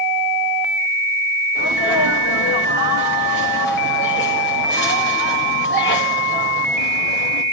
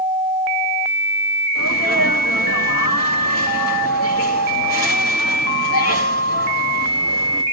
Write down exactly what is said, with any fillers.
(no speech)